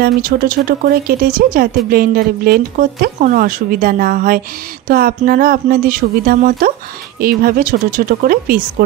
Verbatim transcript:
আমি ছোট ছোট করে কেটেছি যাতে ব্লেন্ডারে ব্লেন্ড করতে কোনো অসুবিধা না হয়। তো আপনারা আপনাদের সুবিধা মতো এইভাবে ছোট ছোট করে পিস করে